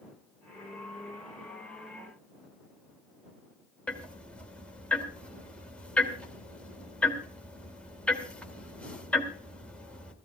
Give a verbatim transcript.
(no speech)